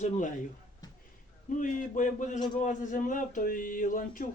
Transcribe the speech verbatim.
землею. Ну і бо як буде забиватися земля, то і ланцюг